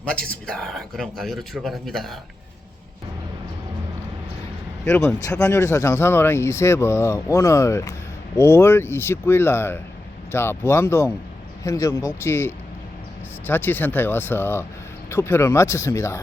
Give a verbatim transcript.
마쳤습니다. 그럼 가게로 출발합니다. 여러분, 착한 요리사 장산호랑이 이세번 오늘 오월 이십구일 날 자 부암동 행정복지자치센터에 와서 투표를 마쳤습니다.